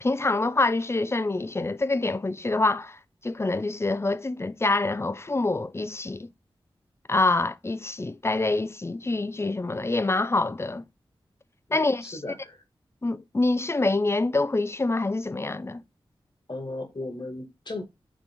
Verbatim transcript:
平常的话，就是像你选择这个点回去的话，就可能就是和自己的家人和父母一起啊，一起待在一起聚一聚什么的，也蛮好的。那你是，是的。嗯，你是每年都回去吗？还是怎么样的？呃，我们正